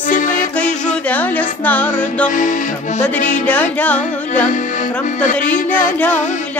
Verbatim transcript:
Сімейкой жувеля с нардом, трам-та-дрі-ля-ля-ля, трам-та-дрі-ля-ля-ля.